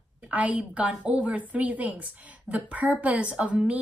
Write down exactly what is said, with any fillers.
I've gone over three things. The purpose of me